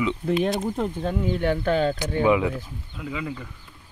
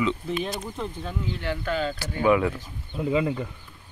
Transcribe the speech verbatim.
ఏడ కూర్చోవచ్చు కానీ నీళ్ళు ఎంత రెండు గంటలు ఇంకా